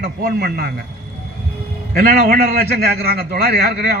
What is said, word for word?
phone பண்ணாங்க, என்னென்ன ஒன்றரை லட்சம் கேட்குறாங்க தோழர், யாருக்கிடையே